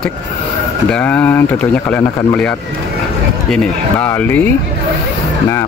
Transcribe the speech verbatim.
Dan tentunya kalian akan melihat ini Bali. Nah,